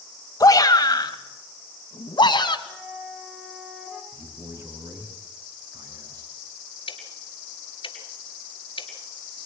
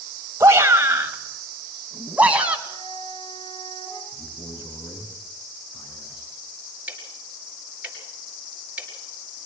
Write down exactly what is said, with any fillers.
Hoo-yah! Hoo-yah! You boys all ready? I asked.